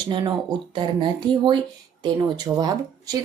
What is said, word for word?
પ્રશ્નનો ઉત્તર નથી હોય તેનો જવાબ